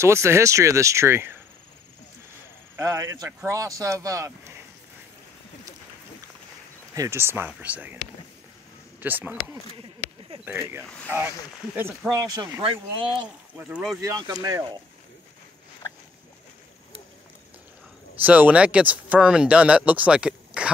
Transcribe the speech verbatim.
So what's the history of this tree? Uh, it's a cross of... Uh... Here, just smile for a second. Just smile. There you go. Uh, it's a cross of Great Wall with a Roscianca male. So when that gets firm and done, that looks like it